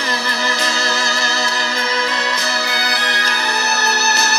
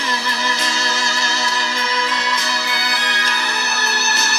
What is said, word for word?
(no speech)